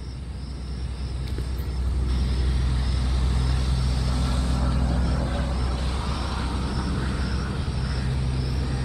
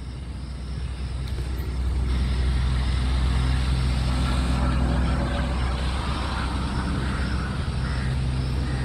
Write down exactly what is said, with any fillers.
(no speech)